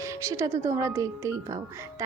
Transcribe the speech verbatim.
সেটা তো তোমরা দেখতেই পাও।